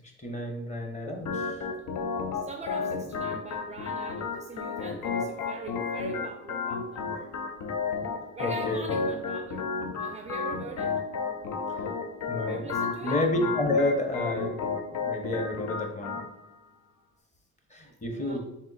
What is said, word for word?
sixty-nine Brian Adams. Summer of sixty-nine by Brian Adams. It's a youth anthem. It's a very, very popular pop number. Very okay. Iconic one, rather. Uh, have you ever heard it? No. Have you listened to it? Maybe I heard, uh, maybe I remember that one. If Yeah. you